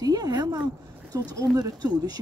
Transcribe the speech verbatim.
Zie je, helemaal tot onder het toe. Dus je